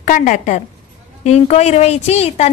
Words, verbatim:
conductor ఇంకో ఇరవై ఇచ్చి